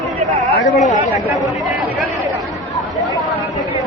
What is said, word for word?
आगे बढ़ो।